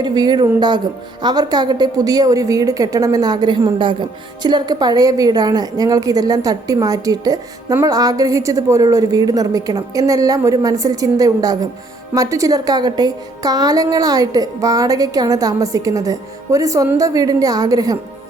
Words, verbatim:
ഒരു വീടുണ്ടാകും. അവർക്കാകട്ടെ പുതിയ ഒരു വീട് കെട്ടണമെന്ന് ആഗ്രഹമുണ്ടാകും. ചിലർക്ക് പഴയ വീടാണ്, ഞങ്ങൾക്ക് ഇതെല്ലാം തട്ടി മാറ്റിയിട്ട് നമ്മൾ ആഗ്രഹിച്ചതുപോലുള്ള ഒരു വീട് നിർമ്മിക്കണം എന്നെല്ലാം ഒരു മനസ്സിൽ ചിന്തയുണ്ടാകും. മറ്റു ചിലർക്കാകട്ടെ കാലങ്ങളായിട്ട് വാടകയ്ക്കാണ് താമസിക്കുന്നത്. ഒരു സ്വന്തം വീടിൻ്റെ ആഗ്രഹം